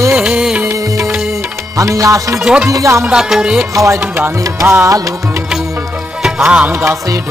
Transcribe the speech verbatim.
আমি আসি যদি আমরা তোরে খাওয়াই দিবানে ভালো করে আম গাছে